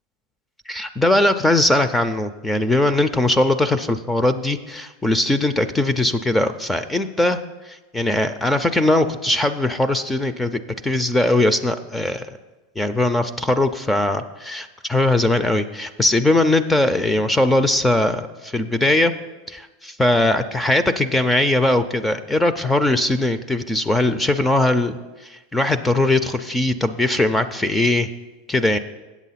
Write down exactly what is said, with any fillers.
ده بقى اللي أنا كنت عايز اسالك عنه، يعني بما ان انت ما شاء الله داخل في الحوارات دي والستودنت اكتيفيتيز وكده، فانت يعني انا فاكر ان انا ما كنتش حابب الحوار الستودنت اكتيفيتيز ده قوي اثناء آه، يعني بما ان انا في التخرج ف كنتش حاببها زمان قوي. بس بما ان انت يعني ما شاء الله لسه في البدايه، فكحياتك الجامعيه بقى وكده، ايه رايك في حوار الستودنت اكتيفيتيز؟ وهل شايف ان هو هل الواحد ضروري يدخل فيه؟ طب بيفرق معاك في ايه كده يعني؟